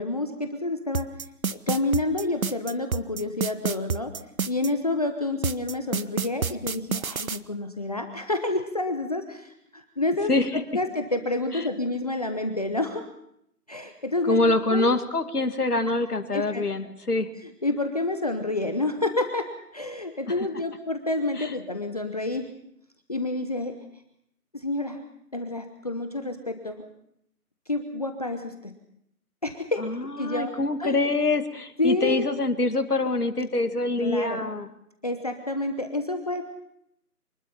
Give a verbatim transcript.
música, entonces estaba caminando y observando con curiosidad todo, ¿no? Y en eso veo que un señor me sonríe y yo dije, ay, ¿me conocerá? Ya sabes, esas, de esas Sí. cosas que te preguntas a ti mismo en la mente, ¿no? Entonces Como dije, lo conozco, ¿quién será? No alcancé a ver exacto. bien. Sí. ¿Y por qué me sonríe, no? Entonces yo cortésmente pues también sonreí y me dice, señora, de verdad, con mucho respeto, qué guapa es usted. Y yo, Ay, ¿cómo crees? Y te hizo sí, sentir súper bonita y te hizo el claro, día. exactamente, eso fue.